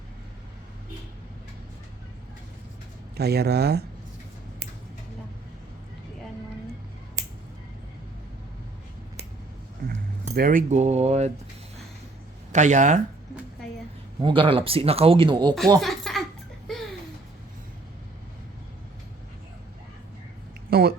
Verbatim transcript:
Kaya ra? Wala. Very good. Kaya? Kaya. Mo garalapsi na kao Ginoo ko. No,